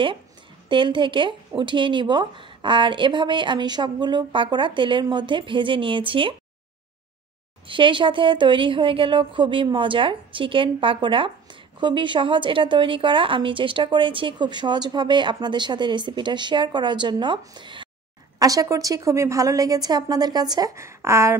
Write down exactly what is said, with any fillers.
তেল থেকে উঠিয়ে নিব। আর এভাবে আমি সবগুলো পাকোড়া তেলের মধ্যে ভেজে নিয়েছি। সেই সাথে তৈরি হয়ে গেল খুবই মজার চিকেন পাকোড়া। খুবই সহজ এটা তৈরি করা। আমি চেষ্টা করেছি খুব সহজভাবে আপনাদের সাথে রেসিপিটা শেয়ার করার জন্য। আশা করছি খুবই ভালো লেগেছে আপনাদের কাছে। আর